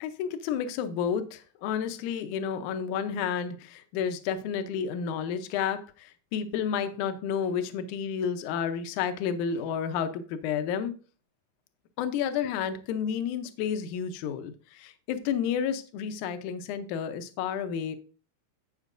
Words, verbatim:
I think it's a mix of both. Honestly, you know, on one hand, there's definitely a knowledge gap. People might not know which materials are recyclable or how to prepare them. On the other hand, convenience plays a huge role. If the nearest recycling center is far away,